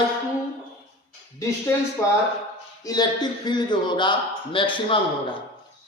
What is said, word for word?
To distance पर electric field जो होगा मैक्सिमम होगा।